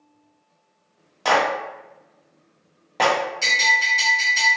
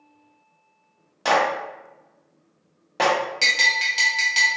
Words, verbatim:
(no speech)